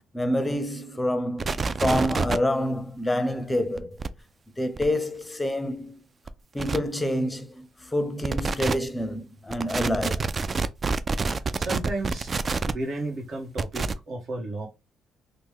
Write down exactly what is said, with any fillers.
memories from form around dining table. They taste same, people change, food keeps traditional and alive. Sometimes biryani become topic of a law